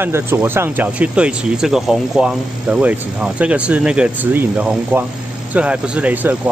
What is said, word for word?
按的左上角去对齐这个红光的位置哈，这个是那个指引的红光，这还不是雷射光。